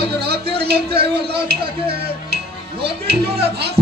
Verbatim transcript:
রাতের মধ্যে ও লাশটাকে নদীর জলে ভাসে